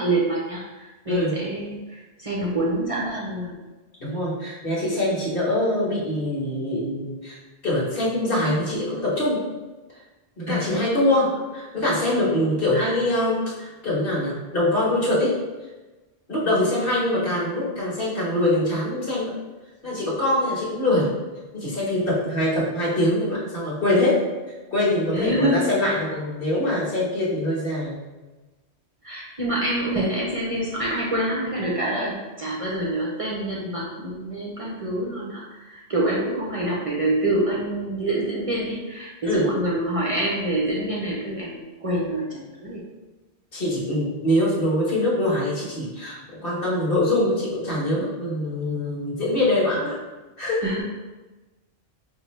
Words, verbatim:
liền mạch nhá, mình Ừm. sẽ xem nó cuốn dã man luôn. Đúng rồi, nếu chị xem thì chị đỡ bị kiểu, xem phim dài thì chị lại không tập trung. Với cả chị hay tua, với cả xem được, ừm, kiểu, hay, ơ, kiểu như nào nhỉ, đồng con đuôi chuột ấy. Lúc đầu thì xem hay nhưng mà càng lúc càng xem càng lười càng chán không xem nữa. Thế là chị có con nên là chị cũng lười, nên chỉ xem phim tập hai tập hai tiếng thôi mà, xong rồi quên hết. Quên thì có thể mở ra xem lại được, ừm, nếu mà xem kia thì hơi dài. Nhưng mà em cũng thấy là em xem phim xong em hay quên lắm, với cả được cái là em chả bao giờ nhớ tên nhân vật, nên các thứ luôn á. Kiểu em cũng không hay đọc về đời tư của các diễn diễn viên ấy. Ví dụ Ừm. mọi người mà hỏi em về diễn viên này kia em quên luôn, chẳng nhớ gì. Chị chỉ, ừm, nếu đối với phim nước ngoài thì chị chỉ quan tâm về nội dung thôi, chị cũng chả nhớ được, ừm, diễn viên đời bẵng cả.